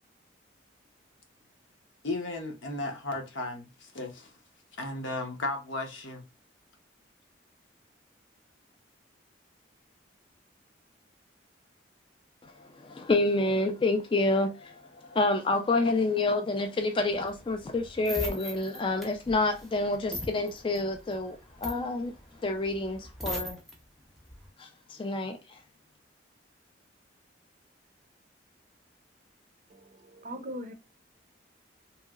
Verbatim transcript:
even in that hard time, sis. And um, God bless you. Amen. Thank you. Um, I'll go ahead and yield, and if anybody else wants to share, and then um, if not, then we'll just get into the um, the readings for tonight. I'll go ahead.